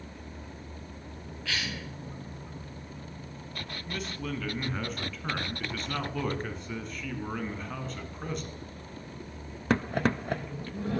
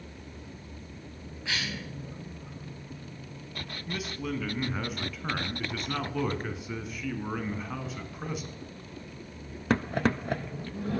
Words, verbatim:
Miss Linden has returned. It does not look as if she were in the house at present.